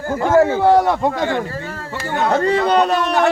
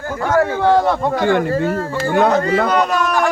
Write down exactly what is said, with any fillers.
हरिवाला